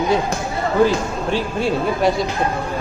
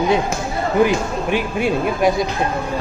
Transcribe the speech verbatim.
free free free नहीं है, पैसे